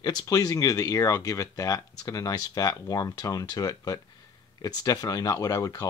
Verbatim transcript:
It's pleasing to the ear, I'll give it that. It's got a nice fat warm tone to it, but it's definitely not what I would call